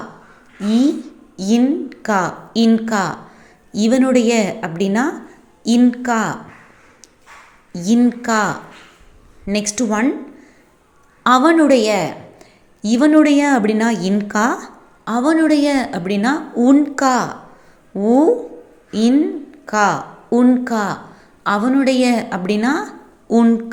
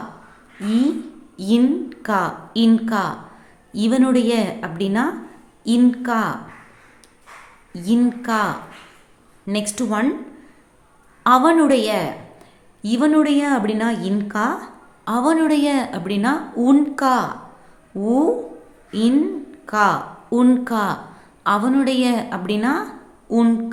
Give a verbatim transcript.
இ Inca Inca இவனுடைய அப்படின்னா Inca Inca. Next one அவனுடைய இவனுடைய அப்படின்னா இன்கா அவனுடைய அப்படின்னா உன்கா உ இன்கா உன்கா அவனுடைய அப்படின்னா உன்கா.